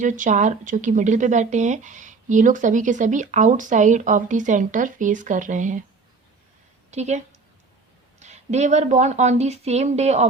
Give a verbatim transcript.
जो चार जो कि मिडिल पे बैठे हैं ये लोग सभी के सभी outside of the centre face कर रहे हैं, ठीक है। दे were born on the same day of